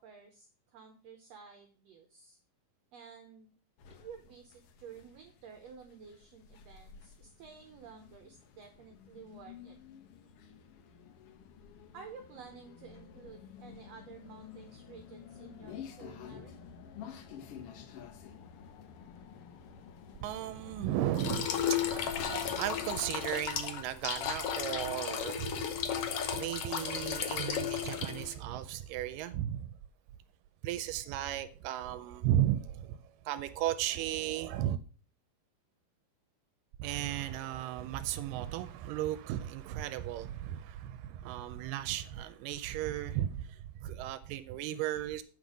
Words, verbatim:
offers countryside views. And if you visit during winter illumination events, staying longer is definitely worth it. Are you planning to include any other mountains regions in your Nächster Halt, Machtelfingerstraße. Um, I'm considering Nagana or maybe in the Japanese Alps area. Places like um, Kamikochi and uh, Matsumoto look incredible. Um, lush uh, nature, uh, clean rivers,